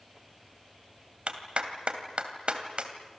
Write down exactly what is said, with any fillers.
(no speech)